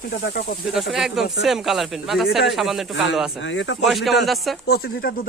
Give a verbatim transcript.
একদম same colour print, মাথার সাইডে সামান্য একটু কালো আছে। বয়স কেমন যাচ্ছে? পঁচিশ লিটার দুধ।